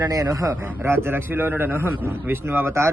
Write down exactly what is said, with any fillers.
నేను రాజ్యలక్ష్మిలోనుడను విష్ణు అవతారు